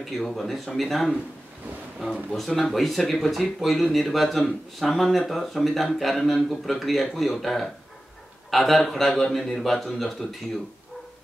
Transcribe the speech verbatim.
के हो भने संविधान घोषणा भइसकेपछि पहिलो निर्वाचन सामान्यतः संविधान कार्यान्वयनको प्रक्रियाको एउटा आधार खडा गर्ने निर्वाचन जस्तो थियो।